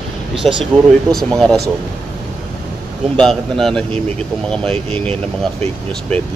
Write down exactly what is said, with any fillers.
Isa siguro ito sa mga rason kung bakit nananahimik itong mga maiingay na mga fake news peddler.